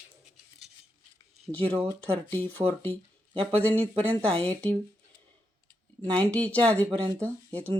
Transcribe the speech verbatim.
Zero thirty forty या पद्धतीपर्यंत आहे. Eighty नाईंटीच्या आधीपर्यंत हे तुम